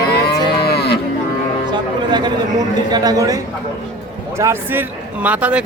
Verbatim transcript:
সবগুলো দেখেন যে মন্দির ক্যাটাগরি। জার্সির মাথা দেখেন